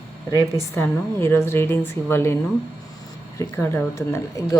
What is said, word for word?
రేపు ఇస్తాను, ఈరోజు రీడింగ్స్ ఇవ్వలేను, రికార్డ్ అవుతుంది. ఇగో